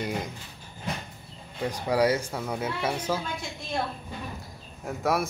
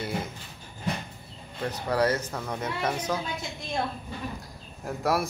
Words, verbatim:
Y pues para esta no le alcanzó. Entonces